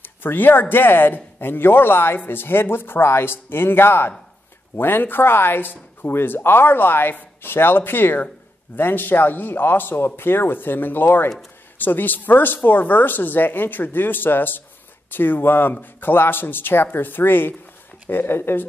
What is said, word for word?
For ye are dead, and your life is hid with Christ in God. When Christ, who is our life, shall appear, then shall ye also appear with him in glory. So these first four verses that introduce us to um, Colossians chapter three,